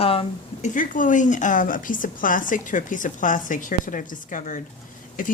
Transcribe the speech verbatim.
Um, if you're gluing um, a piece of plastic to a piece of plastic, here's what I've discovered.